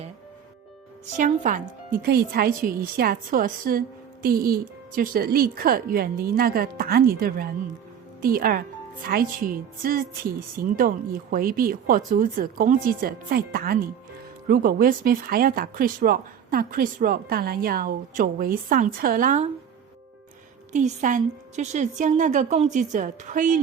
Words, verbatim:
相反，你可以采取以下措施：第一，就是立刻远离那个打你的人；第二，采取肢体行动以回避或阻止攻击者再打你。如果 Will Smith 还要打 Chris Rock， 那 Chris Rock 当然要走为上策啦。第三，就是将那个攻击者推